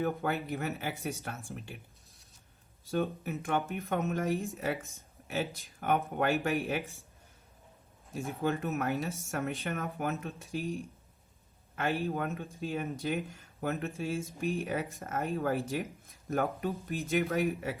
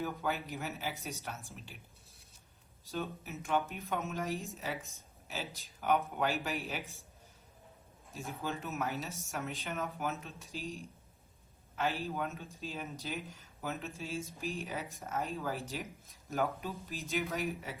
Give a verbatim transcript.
of y given x is transmitted. So entropy formula is x h of y by x is equal to minus summation of one to three I one to three and j one to three is p x I yj log two pj by